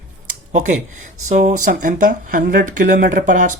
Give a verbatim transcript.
Okay, so some enta one hundred kilometer per hour